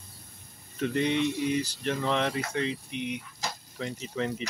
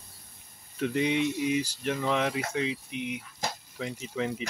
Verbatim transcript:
Today is January thirtieth, twenty twenty-two.